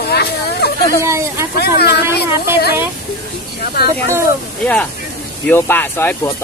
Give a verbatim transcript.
Aku sama H P teh. Iya. Yo Pak, soalnya botol.